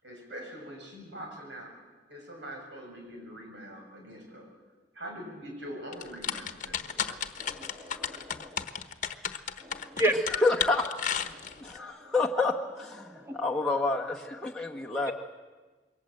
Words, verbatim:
especially when she boxing out and somebody's supposed to be getting the rebound against her. How do you get your own rebound? Yes. I don't know why that made me laugh.